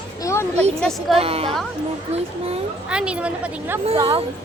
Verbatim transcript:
இது வந்து பார்த்தீங்கன்னா ஸ்கர்ட் தான். அண்ட் இது வந்து பார்த்தீங்கன்னா ஃப்ராக்